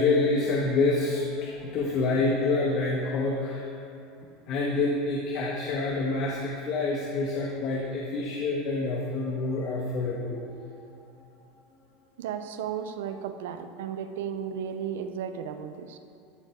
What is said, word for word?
Really suggest to fly to a Bangkok and then we catch uh, domestic flights. These are quite efficient and often more affordable. That sounds like a plan. I'm getting really excited about this.